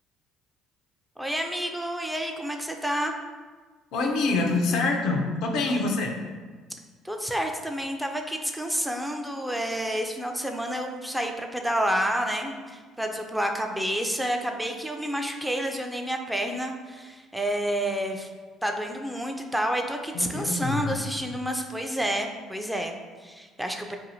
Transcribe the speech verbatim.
Oi, amigo, e aí, como é que você tá? Oi, amiga, tudo certo? Tô bem, e você? Tudo certo também, tava aqui descansando. é, esse final de semana eu saí pra pedalar, né? Pra desopilar a cabeça. Acabei que eu me machuquei, lesionei minha perna. é, Tá doendo muito e tal. Aí tô aqui Meu Deus, descansando, amiga. assistindo umas. Pois é, pois é. Eu acho que eu